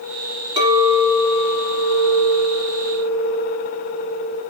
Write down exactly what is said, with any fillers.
(no speech)